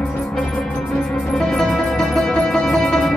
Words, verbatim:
(no speech)